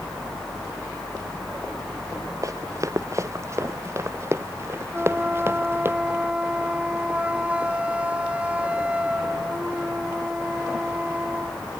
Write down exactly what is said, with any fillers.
(no speech)